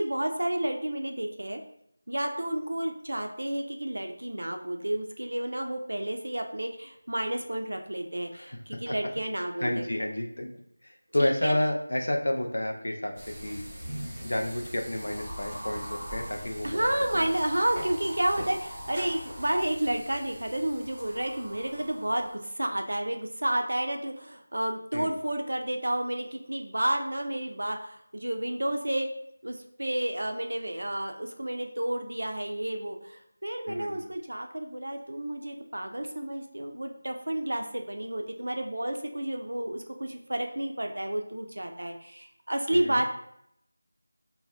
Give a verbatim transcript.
बहुत सारे लड़के मैंने देखे हैं, या तो उनको चाहते हैं कि, कि लड़की ना बोलते, उसके लिए वो ना वो पहले से ही अपने माइनस पॉइंट रख लेते हैं कि, कि लड़कियां ना हाँ बोलते। जी, हाँ जी। त तो ठीक ऐसा है। ऐसा कब होता है आपके हिसाब से कि जानबूझ के अपने माइनस पॉइंट पॉइंट्स रखते हैं ताकि वो ना हाँ, बोले? माइन हाँ, क्योंकि क्या होता है, अरे एक बार एक लड़का देखा था तो मुझे बोल रहा है कि मेरे को तो बहुत गुस्सा आता है, मैं गुस्सा आता है ना तो अ, हुँ, तोड़-फोड़ कर देता हूँ। मैंने कितनी बार ना मेरी बा जो विंडो से उस पे अ, मैंने अ, उसको मैंने तोड़ दिया है ये वो। फिर मैंने हुँ। उसको जाकर बोला, तुम मुझे तो पागल समझते हो? वो टफन ग्लास से बनी होती है, तुम्हारे बॉल से कुछ वो उसको कुछ फ़र्क नहीं पड़ता है, वो टूट जाता है। असली हुँ, बात